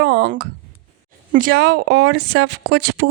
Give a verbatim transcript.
जाओ और सब कुछ